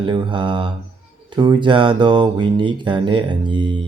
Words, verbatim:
လူဟာထူးခြားသောဝိနည်းကံနှင့်အညီ